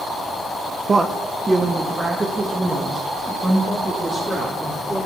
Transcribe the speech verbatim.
But dealing with practical terms, the unbuckled was strapped